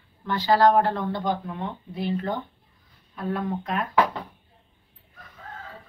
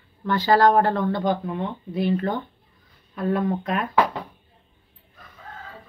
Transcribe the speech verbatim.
మసాలా వడలు ఉండబోతున్నాము. దీంట్లో అల్లం ముక్క,